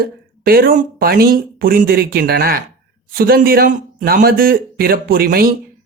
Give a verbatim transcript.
பெரும் பணி புரிந்திருக்கின்றன. சுதந்திரம் நமது பிறப்புரிமை,